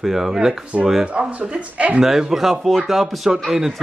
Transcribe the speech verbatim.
voor jou, ja, lekker voor je. Wat anders, dit is echt nee, we gaan voortaan persoon eenentwintig.